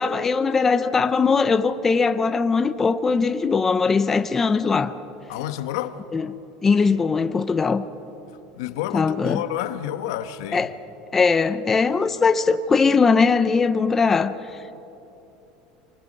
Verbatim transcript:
Eu, na verdade, eu tava, mor- eu voltei agora há um ano e pouco de Lisboa, morei sete anos lá, Aonde você morou? em Lisboa, em Portugal. Lisboa é muito bom, Tava, não é? Eu achei. é, é, é uma cidade tranquila, né? Ali é bom para